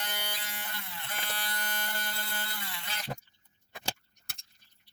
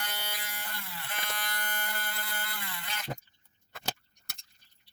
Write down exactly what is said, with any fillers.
(no speech)